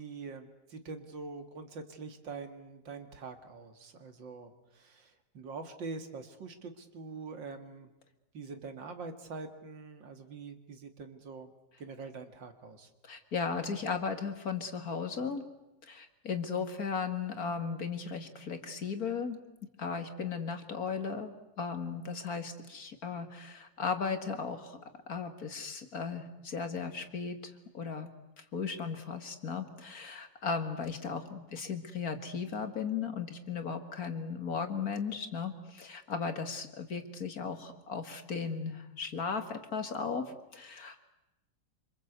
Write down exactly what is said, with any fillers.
Wie äh, sieht denn so grundsätzlich dein dein Tag aus? Also, wenn du aufstehst, was frühstückst du? Ähm, wie sind deine Arbeitszeiten? Also, wie wie sieht denn so generell dein Tag aus? Ja, also ich arbeite von zu Hause. Insofern, ähm, bin ich recht flexibel. Äh, ich bin 'ne Nachteule. Ähm, das heißt, ich, äh, arbeite auch, äh, bis, äh, sehr, sehr spät oder früh schon fast, ne? Ähm, weil ich da auch 'n bisschen kreativer bin und ich bin überhaupt kein Morgenmensch, ne? Aber das wirkt sich auch auf den Schlaf etwas auf.